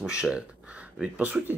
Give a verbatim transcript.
смущает. Ведь, по сути